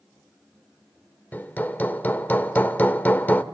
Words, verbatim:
(no speech)